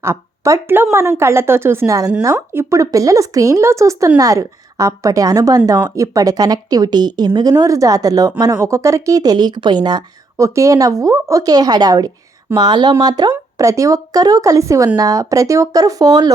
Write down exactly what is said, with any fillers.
అప్పట్లో మనం కళ్ళతో చూసిన ఆనందం ఇప్పుడు పిల్లలు స్క్రీన్లో చూస్తున్నారు. అప్పటి అనుబంధం, ఇప్పటి కనెక్టివిటీ. ఎమ్మిగనూరు జాతరలో మనం ఒక్కొక్కరికి తెలియకపోయినా ఒకే నవ్వు, ఒకే హడావిడి. మాలో మాత్రం ప్రతి ఒక్కరూ కలిసి ఉన్న, ప్రతి ఒక్కరూ ఫోన్లో